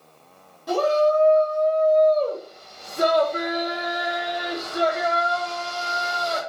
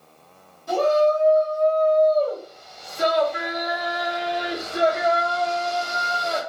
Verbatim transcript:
Selfie!